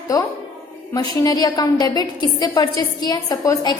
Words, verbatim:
तो machinery account debit किससे purchase किया है, सपोज